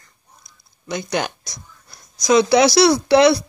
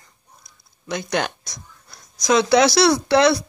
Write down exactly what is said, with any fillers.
like that. So this is this